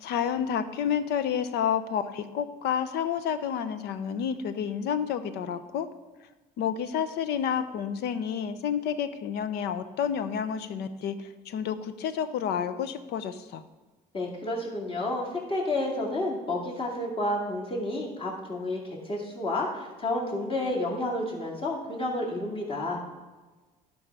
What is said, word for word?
자연 다큐멘터리에서 벌이 꽃과 상호작용하는 장면이 되게 인상적이더라고. 먹이 사슬이나 공생이 생태계 균형에 어떤 영향을 주는지 좀 더 구체적으로 알고 싶어졌어. 네, 그러시군요. 생태계에서는 먹이사슬과 공생이 각 종의 개체 수와 자원 분배에 영향을 주면서 균형을 이룹니다.